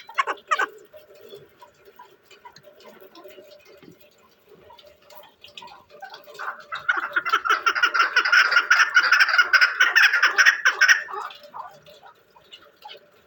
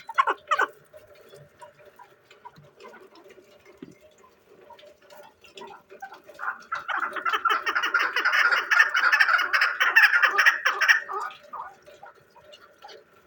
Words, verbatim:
(no speech)